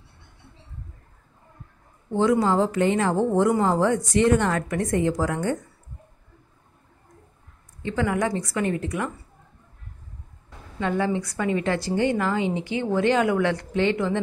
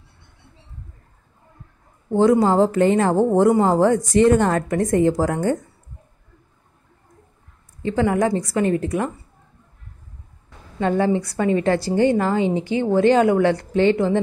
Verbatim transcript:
ஒரு மாவை ப்ளைனாகவும் ஒரு மாவை சீரகம் ஆட் பண்ணி செய்ய போகிறாங்க. இப்போ நல்லா மிக்ஸ் பண்ணி விட்டுக்கலாம். நல்லா மிக்ஸ் பண்ணி விட்டாச்சுங்க. நான் இன்றைக்கி ஒரே அளவுள்ள பிளேட் வந்து